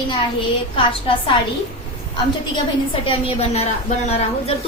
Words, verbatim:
आहे काष्टा साडी आमच्या तिघा बहिणींसाठी आम्ही बनवणार बनवणार आहोत. जर